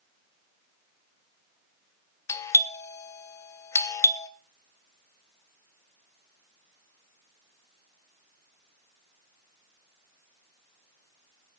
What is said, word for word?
(no speech)